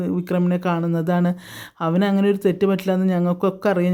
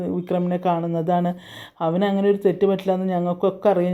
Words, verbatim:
വിക്രമിനെ കാണുന്നതാണ്. അവന് അങ്ങനെ ഒരു തെറ്റ് പറ്റില്ല എന്ന് ഞങ്ങൾക്കൊക്കെ അറിയാം.